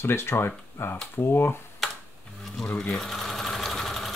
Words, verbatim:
So let's try uh, four. What do we get?